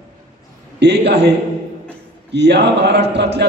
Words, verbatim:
एक आहे की या महाराष्ट्रातल्या